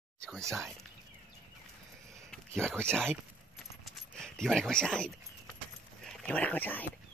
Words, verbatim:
Let's go inside. Do you want to go inside? Do you want to go inside? Do you want to go inside?